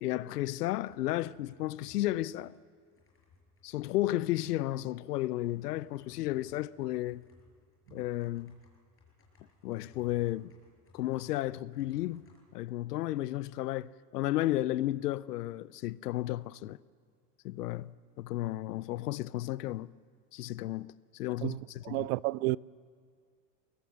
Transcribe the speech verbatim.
Et après ça, là, je, je pense que si j'avais ça, sans trop réfléchir, hein, sans trop aller dans les détails, je pense que si j'avais ça, je pourrais, euh, ouais, je pourrais commencer à être plus libre avec mon temps. Imaginons que je travaille. En Allemagne, la, la limite d'heures, euh, c'est quarante heures par semaine. C'est pas, pas comme en, en France, c'est trente-cinq heures. Hein. Si c'est quarante, c'est entre trente-sept et quarante.